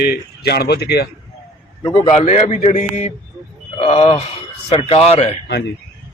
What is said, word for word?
ਜਾਣਬੁੱਝ ਕੇ ਆ? ਦੇਖੋ ਗੱਲ ਇਹ ਆ ਵੀ ਜਿਹੜੀ ਸਰਕਾਰ ਹੈ ਹਾਂਜੀ